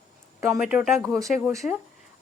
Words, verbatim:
টমেটোটা ঘষে ঘষে